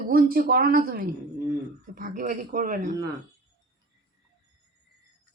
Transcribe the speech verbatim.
গুনছি করো না তুমি, ফাঁকিবাজি করবে না। না